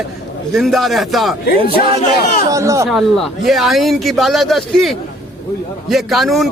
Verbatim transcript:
जिंदा रहता इंशाअल्लाह। ये आईन की बालादस्ती, ये कानून